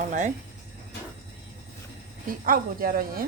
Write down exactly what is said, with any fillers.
အောင်လိုက်ဒီအောက်ကိုကြတော့ရင်